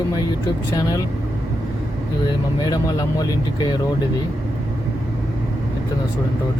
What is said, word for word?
My YouTube channel. ఇది మా madam వాళ్ళ అమ్మ వాళ్ళ ఇంటికి రోడ్, ఇది ఎట్లుందో చూడండి రోడ్.